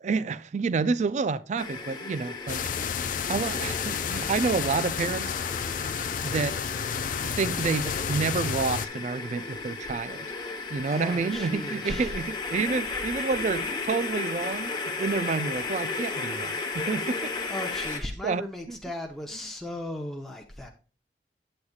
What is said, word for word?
Eh, you know, this is a little off topic, but, you know, like, I lo I know a lot of parents that think they've never lost an argument with their child. You know what I Oh, mean? jeez. Even even when they're totally wrong, in their mind, they're like, "Well, I can't do that." Oh, sheesh. My So roommate's dad was so like that.